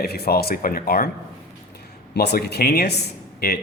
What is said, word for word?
if you fall asleep on your arm. Muscle cutaneous, it